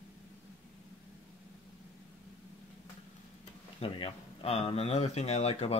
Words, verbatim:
There we go. Um, another thing I like about